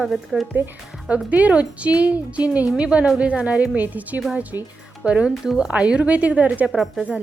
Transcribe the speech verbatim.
स्वागत करते. अगदी रोजची जी नेहमी बनवली जाणारी मेथीची भाजी परंतु आयुर्वेदिक दर्जा प्राप्त झाली